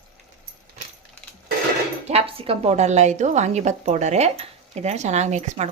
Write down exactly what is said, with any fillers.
Capsicum powder ಅಲ್ಲ, ಇದು ವಾಂಗಿಬಾತ್ ಪೌಡರೇ. ಇದನ್ನು ಚೆನ್ನಾಗಿ ಮಿಕ್ಸ್ ಮಾಡ್ಕೊ